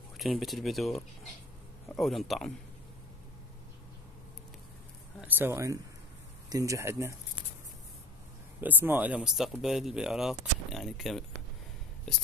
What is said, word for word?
وتنبت البذور أو للطعم، سواء تنجح عندنا، بس ما لها مستقبل بالعراق يعني ك